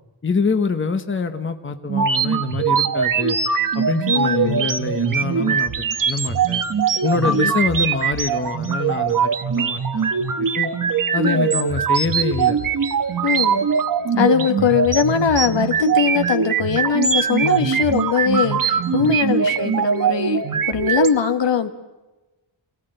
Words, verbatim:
இதுவே ஒரு விவசாய இடமா பார்த்து வாங்குனோம்னா, இந்த மாரி இருக்காது. அப்படின்னு சொன்னேன். இல்ல, இல்ல என்ன ஆனாலும் நான் அப்படி பண்ண மாட்டேன். உன்னோட திசை வந்து மாறிடும். அதனால நான் அந்த மாரி பண்ண மாட்டேன் அப்படின்னு சொல்லிட்டு, அத எனக்கு அவங்க செய்யவே இல்ல. ம். அது உங்களுக்கு ஒரு விதமான வருத்தத்தையும் தான் தந்திருக்கும். ஏன்னா, நீங்க சொன்ன விஷயம் ரொம்பவே உண்மையான விஷயம். இப்ப நம்ம ஒரு ஒரு நிலம் வாங்குறோம்